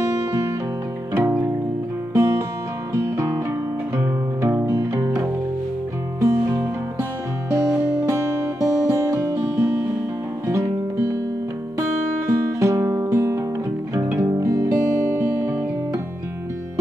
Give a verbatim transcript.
(no speech)